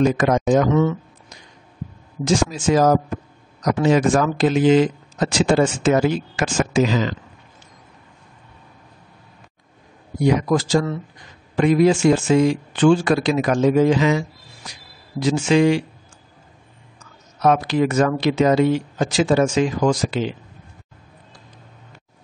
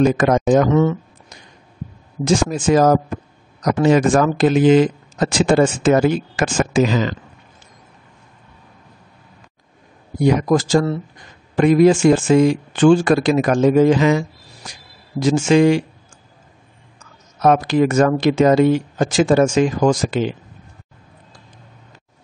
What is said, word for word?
लेकर आया हूँ, जिसमें से आप अपने एग्ज़ाम के लिए अच्छी तरह से तैयारी कर सकते हैं। यह क्वेश्चन प्रीवियस ईयर से चूज करके निकाले गए हैं, जिनसे आपकी एग्ज़ाम की तैयारी अच्छी तरह से हो सके।